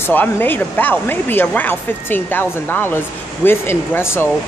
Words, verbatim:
So I made about maybe around fifteen thousand dollars with Ingresso